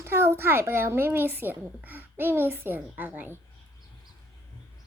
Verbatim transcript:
ถ้าเราถ่ายไปแล้วไม่มีเสียงไม่มีเสียงอะไร